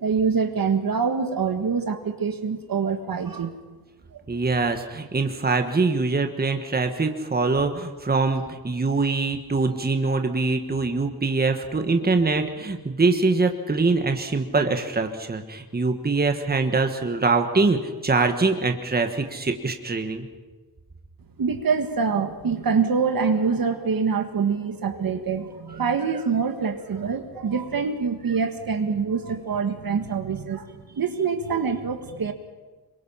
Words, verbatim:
A user can browse or use applications over five G. Yes, in five G user plane traffic follow from U E to G node B to U P F to internet. This is a clean and simple structure. U P F handles routing, charging and traffic si- steering. Because uh, the control and user plane are fully separated. five G is more flexible. Different U P Fs can be used for different services. This makes the network scale.